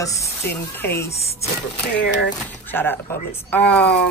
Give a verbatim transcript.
just in case to prepare. Shout out to Publix. Um